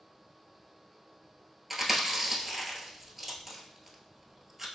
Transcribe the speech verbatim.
(no speech)